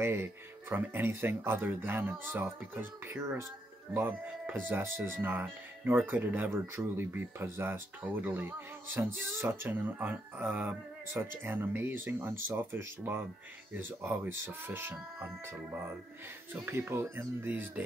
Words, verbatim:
away from anything other than itself, because purest love possesses not, nor could it ever truly be possessed totally, since such an uh, such an amazing unselfish love is always sufficient unto love. So people in these days